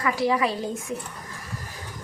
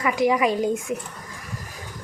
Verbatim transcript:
খাটিয়া খাই লৈছে।